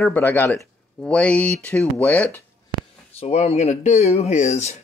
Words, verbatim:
but I got it way too wet. So what I'm going to do is